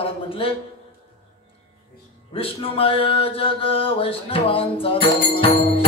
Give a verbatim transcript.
म्हटले विष्णुमय जग वैष्णवांचा धर्म